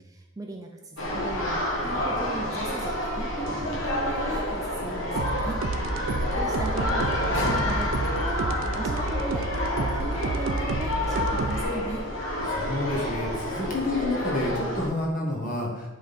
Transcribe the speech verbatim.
無理なく続けるには完璧を目指さず、本当に取り組むことが大切なんですよね。こうしたことが私の中で同じことをこんなことになれば教えてくださいね。そうですね。続けていく中でちょっと不安なのは